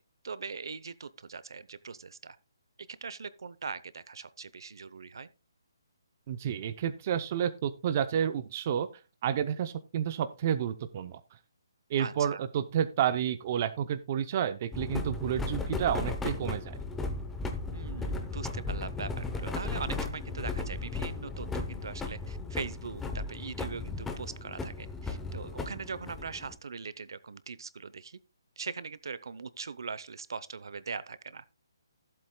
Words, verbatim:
তবে এই যে তথ্য যাচাইয়ের যে প্রসেসটা, এক্ষেত্রে আসলে কোনটা আগে দেখা সবচেয়ে বেশি জরুরি হয়? জি, এক্ষেত্রে আসলে তথ্য যাচাইয়ের উৎস আগে দেখা সব কিন্তু সবথেকে গুরুত্বপূর্ণ। এরপর আচ্ছা। আ তথ্যের তারিখ ও লেখকের পরিচয় দেখলে কিন্তু ভুলের ঝুঁকিটা অনেকটাই কমে যায়। হুম, বুঝতে পারলাম ব্যাপারগুলো। তাহলে অনেক সময় কিন্তু দেখা যায় বিভিন্ন তথ্য কিন্তু আসলে Facebook, তারপরে YouTube এও কিন্তু পোস্ট করা থাকে। তো ওখানে যখন আমরা স্বাস্থ্য রিলেটেড এরকম টিপস গুলো দেখি, সেখানে কিন্তু এরকম উৎসগুলো আসলে স্পষ্টভাবে দেয়া থাকে না।